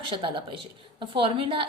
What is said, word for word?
लक्षात आला पाहिजे. फॉर्म्युला